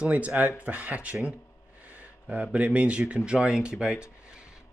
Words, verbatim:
Still needs out for hatching, uh, but it means you can dry incubate